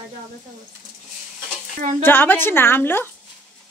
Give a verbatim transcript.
Job వచ్చిందా ఆమెలో?